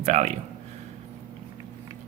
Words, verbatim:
value.